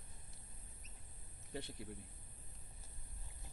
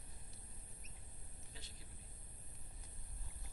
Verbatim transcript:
Fecha aqui pra mim.